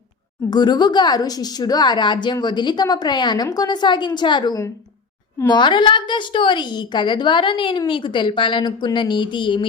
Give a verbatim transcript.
గురువుగారు శిష్యుడు ఆ రాజ్యం వదిలి తమ ప్రయాణం కొనసాగించారు. మోరల్ ఆఫ్ ద స్టోరీ: ఈ కథ ద్వారా నేను మీకు తెలపాలనుకున్న నీతి ఏమిటి